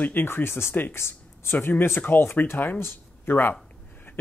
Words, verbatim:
increase the stakes. So if you miss a call three times, you're out.